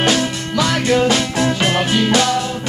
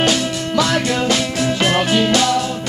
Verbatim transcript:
My girl, talking love.